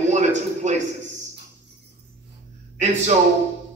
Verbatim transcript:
one or two places. And so